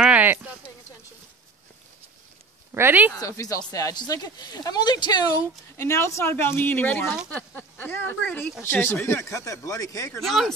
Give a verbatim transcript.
All right. Stop paying attention. Ready? Sophie's all sad. She's like, I'm only two, and now it's not about me anymore. Ready, Mom? Yeah, I'm ready. Okay. Are you going to cut that bloody cake or not?